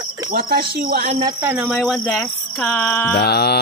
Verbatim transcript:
Watashi wa anata namae wa desu ka?